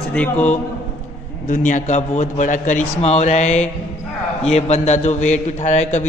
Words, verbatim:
देखो दुनिया का बहुत बड़ा करिश्मा हो रहा है। ये बंदा जो वेट उठा रहा है कभी